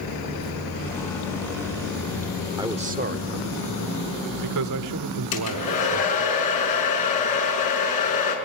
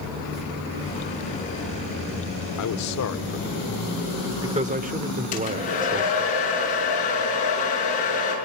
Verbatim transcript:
I was sorry for that, because I should have been glad.